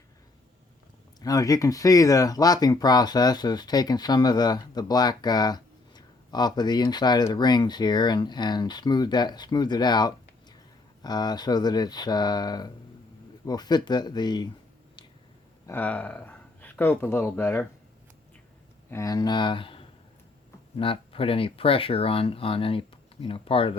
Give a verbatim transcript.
Now, as you can see, the lapping process has taken some of the, the black uh, off of the inside of the rings here and, and smoothed, that, smoothed it out uh, so that it's uh, will fit the, the uh, scope a little better and uh, not put any pressure on, on any you know part of the